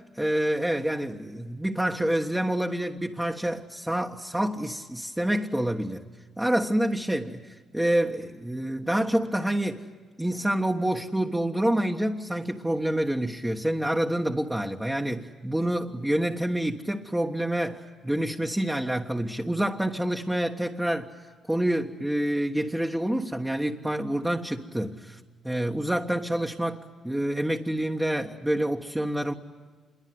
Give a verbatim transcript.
e, evet yani bir parça özlem olabilir, bir parça sa- salt is- istemek de olabilir. Arasında bir şey. E, e, daha çok da hani insan o boşluğu dolduramayınca sanki probleme dönüşüyor. Senin aradığın da bu galiba. Yani bunu yönetemeyip de probleme dönüşmesiyle alakalı bir şey. Uzaktan çalışmaya tekrar konuyu e, getirecek olursam yani ilk buradan çıktı. E, uzaktan çalışmak e, emekliliğimde böyle opsiyonlarım